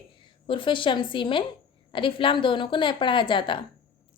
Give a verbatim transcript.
उर्फ़ शमसी में अलिफ लाम दोनों को नहीं पढ़ा जाता।